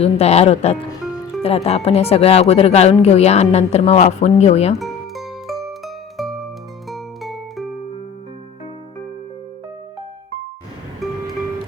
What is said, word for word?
तयार होतात. तर आता आपण या सगळ्या अगोदर गाळून घेऊया आणि नंतर मग वाफवून घेऊया.